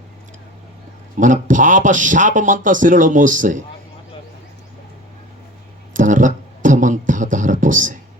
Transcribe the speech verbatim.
మన పాప శాపమంతా శిలువలో మోసే, తన రక్తమంతా ధారపోసే.